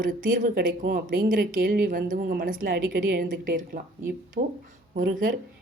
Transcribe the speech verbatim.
ஒரு தீர்வு கிடைக்கும் அப்படிங்கிற கேள்வி வந்து உங்கள் மனசில் அடிக்கடி எழுந்துக்கிட்டே இருக்கலாம். இப்போது முருகர்